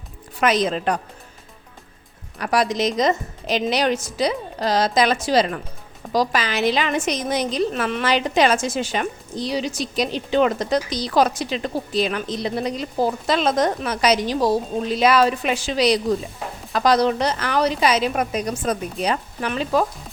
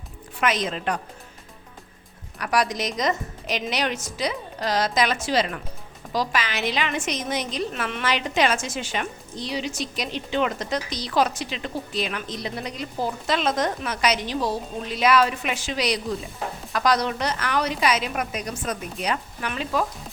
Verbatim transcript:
Fryer കേട്ടോ. അപ്പോൾ അതിലേക്ക് എണ്ണ ഒഴിച്ചിട്ട് തിളച്ച് വരണം. അപ്പോൾ പാനിലാണ് ചെയ്യുന്നതെങ്കിൽ നന്നായിട്ട് തിളച്ച ശേഷം ഈ ഒരു ചിക്കൻ ഇട്ട് കൊടുത്തിട്ട് തീ കുറച്ചിട്ടിട്ട് കുക്ക് ചെയ്യണം. ഇല്ലെന്നുണ്ടെങ്കിൽ പുറത്തുള്ളത് കരിഞ്ഞു പോവും, ഉള്ളിലെ ആ ഒരു ഫ്ലഷ് വേഗമില്ല. അപ്പോൾ അതുകൊണ്ട് ആ ഒരു കാര്യം പ്രത്യേകം ശ്രദ്ധിക്കുക. നമ്മളിപ്പോൾ